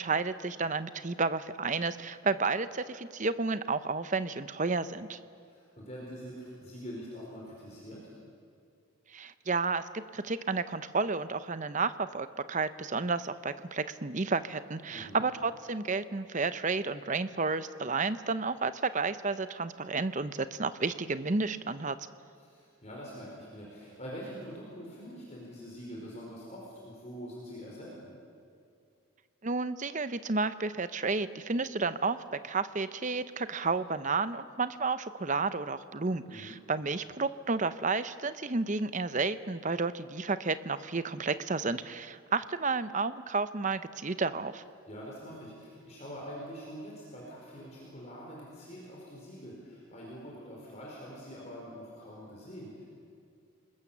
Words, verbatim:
entscheidet sich dann ein Betrieb aber für eines, weil beide Zertifizierungen auch aufwendig und teuer sind. Ja, es gibt Kritik an der Kontrolle und auch an der Nachverfolgbarkeit, besonders auch bei komplexen Lieferketten. Aber trotzdem gelten Fairtrade und Rainforest Alliance dann auch als vergleichsweise transparent und setzen auch wichtige Mindeststandards. Nun, Siegel wie zum Beispiel Fairtrade, die findest du dann oft bei Kaffee, Tee, Kakao, Bananen und manchmal auch Schokolade oder auch Blumen. Bei Milchprodukten oder Fleisch sind sie hingegen eher selten, weil dort die Lieferketten auch viel komplexer sind. Achte mal im Einkaufen mal gezielt darauf.